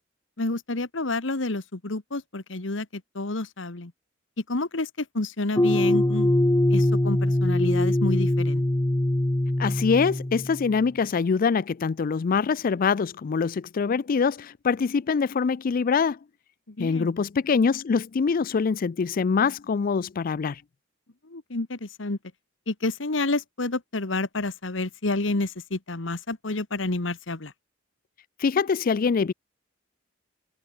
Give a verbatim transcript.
Me gustaría probar lo de los subgrupos porque ayuda a que todos hablen. ¿Y cómo crees que funciona bien mm, eso con personalidades muy diferentes? Así es, estas dinámicas ayudan a que tanto los más reservados como los extrovertidos participen de forma equilibrada. En Bien, grupos pequeños, los tímidos suelen sentirse más cómodos para hablar. mm, qué interesante. ¿Y qué señales puedo observar para saber si alguien necesita más apoyo para animarse a hablar? Fíjate si alguien evita